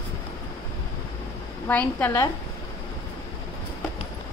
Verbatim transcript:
wine colour,